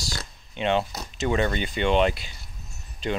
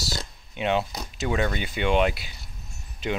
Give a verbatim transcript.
You know, do whatever you feel like doing.